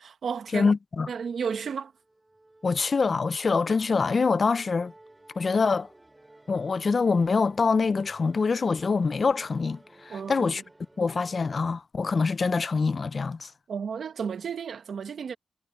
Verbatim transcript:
哦，天呐，那你有去吗？我去了，我去了，我真去了，因为我当时我觉得我我觉得我没有到那个程度，就是我觉得我没有成瘾，但是我去哦了以后我发现啊，我可能是真的成瘾了这样子。哦，那怎么界定啊？怎么界定这？